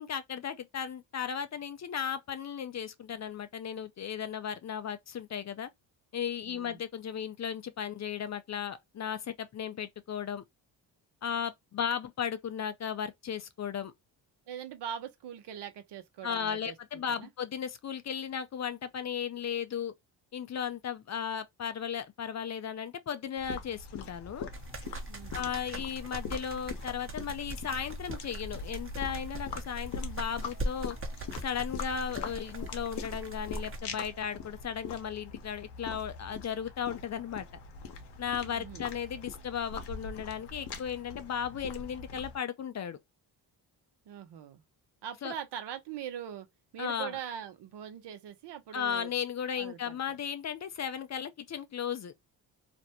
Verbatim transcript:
ఇంకా అక్కడి దాకే తన్ తర్వాత నుంచి నా పనులు నేను చేసుకుంటాననమాట. నేను ఏదన్నా వర్ నా వర్క్స్ ఉంటాయి గదా! ఈ ఈ హ్మ్. మధ్య కొంచెం ఇంట్లో నుంచి పని జేయడం, అట్లా నా సెటప్ నేను పెట్టుకోవడం. ఆహ్, బాబు పడుకున్నాక వర్క్ చేసుకోవడం. లేదంటే బాబు స్కూలుకెళ్ళాక ఆ! చేసుకోవడం అలా లేపోతే బాబు చేసుకుంటారా? పొద్దున్న స్కూలుకెళ్ళి నాకు వంట పని ఏం లేదు. ఇంట్లో అంతా ఆహ్, పర్వాలే పర్వాలేదనంటే పొద్దున చేసుకుంటాను. ఆహ్, ఈ మధ్యలో తర్వాత మళ్ళీ సాయంత్రం చెయ్యను. ఎంత అయినా నాకు సాయంత్రం బాబుతో సడెన్‌గా ఆహ్, ఇంట్లో ఉండడం గానీ, లేపోతే బయట ఆడుకోవడం, సడెన్‌గా మళ్ళీ ఇంటికి రావడం ఇట్లా ఆహ్, జరుగుతా ఉంటదనమాట. నా హుహు. వర్క్ అనేది డిస్టర్బ్ అవ్వకుండా ఉండడానికి ఎక్కువేంటంటే బాబు ఎనిమిదింటికల్లా పడుకుంటాడు. ఓహో! సో అప్పుడు ఆ తర్వాత మీరు, మీరు ఆ! కూడా భోజనం చేసేసి ఆ! అప్పుడు నేను గూడా ఇంకా పడుకుంటారు. మాదేంటంటే ఏడు కల్లా కిచెన్ క్లోజ్.